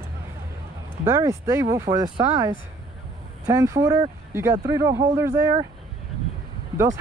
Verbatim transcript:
Very stable for the size. ten footer. You got three door holders there. Those